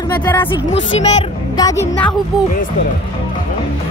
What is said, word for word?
My teraz ich musíme dať na hubu.